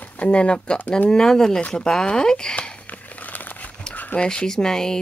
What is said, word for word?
And then I've got another little bag where she's made